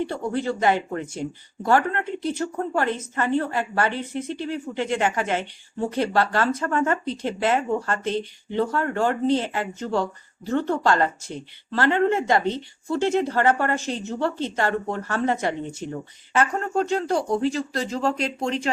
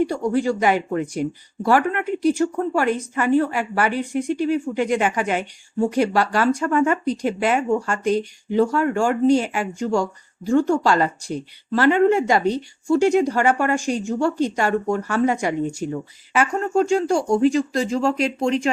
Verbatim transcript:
অভিযোগ দায়ের করেছেন। ঘটনাটির কিছুক্ষণ পরেই স্থানীয় এক বাড়ির সিসিটিভি ফুটেজে দেখা যায় মুখে গামছা বাঁধা, পিঠে ব্যাগ ও হাতে লোহার রড নিয়ে এক যুবক দ্রুত পালাচ্ছে। মানারুলের দাবি, ফুটেজে ধরা পড়া সেই যুবকই তার উপর হামলা চালিয়েছিল। এখনো পর্যন্ত অভিযুক্ত যুবকের পরিচয়